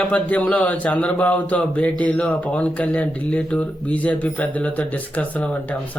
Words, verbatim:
నేపథ్యంలో చంద్రబాబుతో భేటీలో పవన్ కళ్యాణ్ ఢిల్లీ టూర్, బీజేపీ పెద్దలతో డిస్కషన్ వంటి అంశాలు